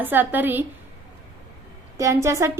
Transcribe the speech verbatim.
असा तरी त्यांच्यासाठी